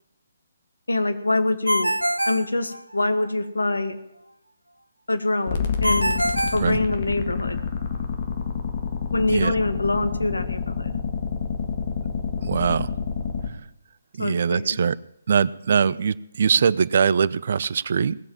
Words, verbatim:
And like, why would you? I mean, just why would you fly a drone in a right. random neighborhood when you yeah. don't even belong to that neighborhood? Wow. So Yeah, that's that's weird. right. Now, now you you said the guy lived across the street?